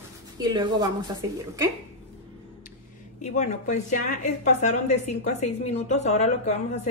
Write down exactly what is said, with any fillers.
y luego vamos a seguir, ¿ok? Y bueno, pues ya pasaron de cinco a seis minutos. Ahora lo que vamos a hacer